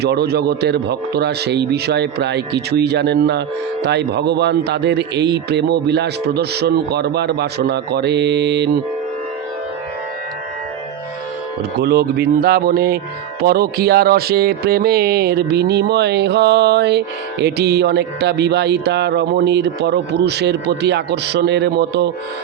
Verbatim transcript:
জড়জগতের ভক্তরা সেই বিষয়ে প্রায় কিছুই জানেন না, তাই ভগবান তাদের এই প্রেমবিলাস প্রদর্শন করবার বাসনা করেন। গোলক বৃন্দাবনে পরকীয়া রসে প্রেমের বিনিময় হয়। এটি অনেকটা বিবাহিতা রমণীর পরপুরুষের প্রতি আকর্ষণের মতো।